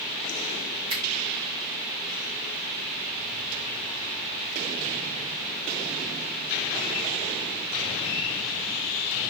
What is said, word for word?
(no speech)